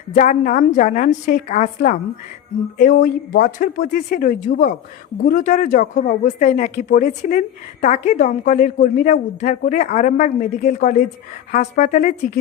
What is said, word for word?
যার নাম জানান শেখ আসলাম, ওই বছর পঁচিশের ওই যুবক গুরুতর জখম অবস্থায় নাকি পড়েছিলেন। তাকে দমকলের কর্মীরা উদ্ধার করে আরামবাগ মেডিকেল কলেজ হাসপাতালে চিকিৎসা